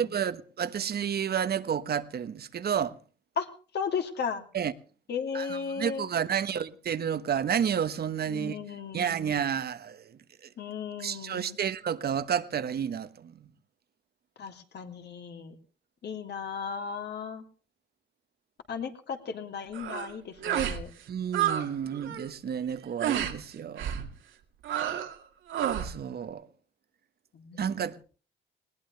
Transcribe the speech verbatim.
例えば私は猫を飼ってるんですけど、あ、そうですか。ええ、えあの猫え、が何を言っているのか、何をそんなうにニャーニーん、ャうー主張しん、ているのか分かったらいいなと思う。確かに。いいなあ。あ、猫飼ってるんだ。いいな、いいですね。うーん、いいですね。猫はいいですよ。そう。なんか